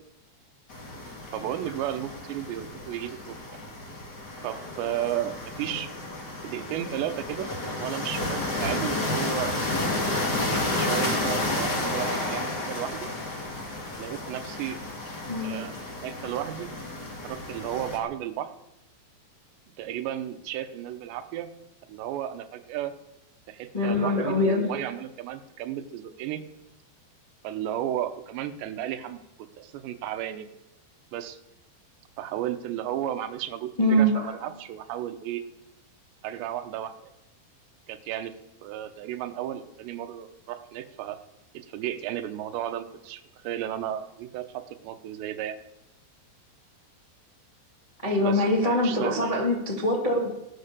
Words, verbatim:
فبقول لك بقى الماركتينج ويجيب البروفيت. طب آه، مفيش دقيقتين ثلاثة كده وأنا مش شغال عادي إن هو شغال حاجة لوحدي، لقيت نفسي آه، هناك لوحدي، عرفت اللي هو بعرض البحر تقريبا شايف الناس بالعافية، اللي هو أنا فجأة في حتة يا نهار لوحدي أبيض. المية عمالة كمان تكمل تزقني، فاللي هو وكمان كان بقالي حبة كنت أساسا تعباني، بس فحاولت اللي هو ما اعملش مجهود كتير عشان ما اتعبش، واحاول ايه ارجع واحده واحده. كانت يعني في آه، تقريبا اول او تاني مره رحت هناك، فاتفاجئت يعني بالموضوع ده، ما كنتش متخيل ان انا ممكن اتحط في موقف زي ده يعني. ايوه، ما بس هي فعلا مش بتبقى سهل صعبة يعني. قوي، بتتوتر